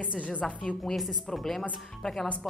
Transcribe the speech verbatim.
esse desafio, com esses problemas, para que elas possam